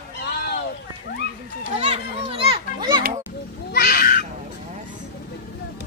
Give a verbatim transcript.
Wow.